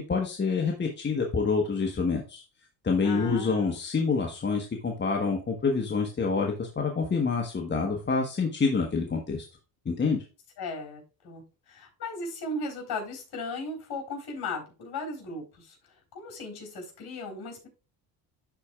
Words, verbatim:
pode ser repetida por outros instrumentos. Também usam Ah, simulações que comparam com previsões teóricas para confirmar se o dado faz sentido naquele contexto. Entende? certo. Mas e se um resultado estranho for confirmado por vários grupos? Como os cientistas criam uma